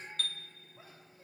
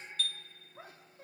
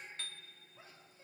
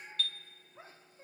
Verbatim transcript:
(no speech)